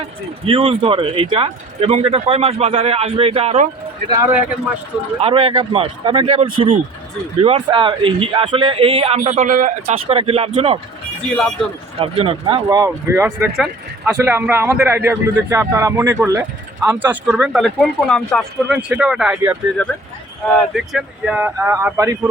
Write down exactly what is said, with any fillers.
Huge ধরে এইটা, এবং এটা কয় মাস বাজারে আসবে? এটা আরো এটা আরো এক মাস চলবে, আরো এক আধ মাস, তার মানে কেবল শুরু। ভিউয়ার্স, আসলে এই আমটা তাহলে চাষ করা কি লাভজনক? জি লাভজনক, লাভজনক না? ওয়াও ভিউয়ার্স দেখছেন, আসলে আমরা আমাদের আইডিয়াগুলো দেখে আপনারা মনে করলে আম চাষ করবেন, তাহলে কোন কোন আম চাষ করবেন সেটাও একটা আইডিয়া পেয়ে যাবেন। দেখছেন বাড়ি